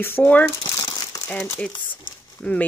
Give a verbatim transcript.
before, and it's made.